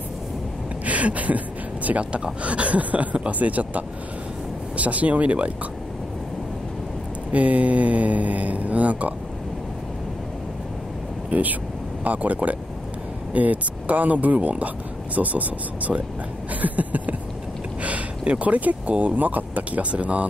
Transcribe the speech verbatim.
違ったか忘れちゃった。写真を見ればいいか。えー、なんかよいしょ、あ、これこれ、えー、ツッカーのブーボンだ。そうそうそうそう、それこれ結構うまかった気がするな。